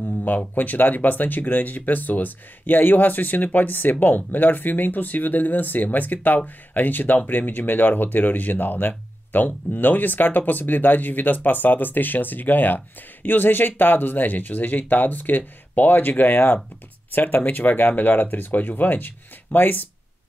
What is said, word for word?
uma quantidade bastante grande de pessoas. E aí o raciocínio pode ser, bom, melhor filme é impossível dele vencer, mas que tal a gente dar um prêmio de melhor roteiro original, né? Então, não descarto a possibilidade de Vidas Passadas ter chance de ganhar. E os rejeitados, né, gente? Os rejeitados que pode ganhar, certamente vai ganhar melhor atriz coadjuvante, mas